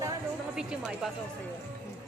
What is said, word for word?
Mga video mo, ipasa ko sa'yo.